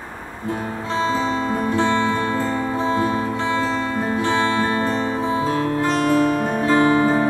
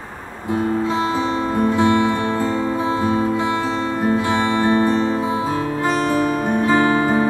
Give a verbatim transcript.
(no speech)